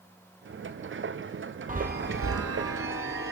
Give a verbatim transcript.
(no speech)